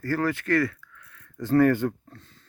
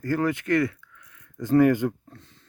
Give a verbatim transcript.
гілочки знизу